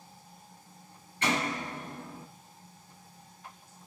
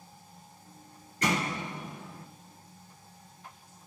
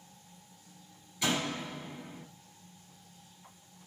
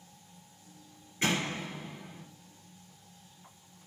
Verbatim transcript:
(no speech)